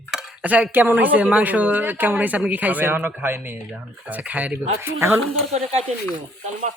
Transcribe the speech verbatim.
আচ্ছা কেমন হয়েছে মাংস? কেমন হয়েছে? আপনি কি খাইছেন? এখনো খাইনি। আচ্ছা খাই দিব এখন।